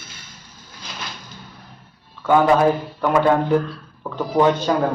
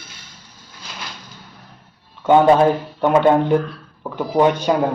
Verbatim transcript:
कांदा आहे, टमाटे आणलेत, फक्त पोहायचे शेंगदाणे